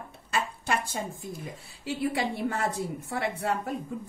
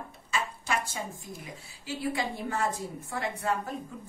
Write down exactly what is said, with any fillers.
touch and feel. You can imagine, for example, good